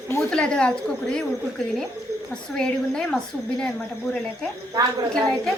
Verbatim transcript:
మూతలు అయితే కాల్చుకోకూడదు, ఉడుకుడుకు తిని మస్తు వేడిగా ఉన్నాయి, మస్తు ఉబ్బినాయి అనమాట బూరెలు అయితే. ఇట్లా అయితే